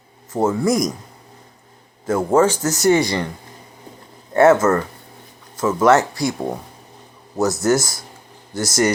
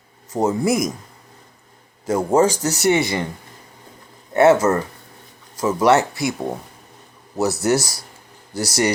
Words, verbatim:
For me, the worst decision ever for black people was this decision.